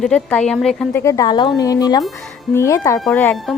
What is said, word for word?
তাই আমরা এখান থেকে ডালাও নিয়ে নিলাম, নিয়ে তারপরে একদম